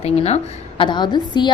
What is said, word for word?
பார்த்தீங்கன்னா அதாவது சி